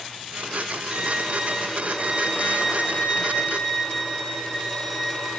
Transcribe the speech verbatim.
(no speech)